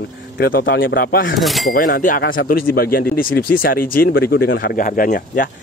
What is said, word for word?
Kredit totalnya berapa? Pokoknya nanti akan saya tulis di bagian deskripsi, saya izin berikut dengan harga-harganya ya.